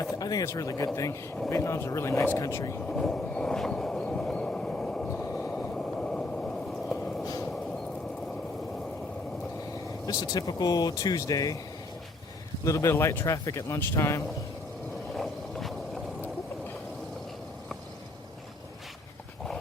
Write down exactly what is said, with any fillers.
I, th I think it's a really good thing. Vietnam's a really nice country. Just a typical Tuesday. A little bit of light traffic at lunchtime.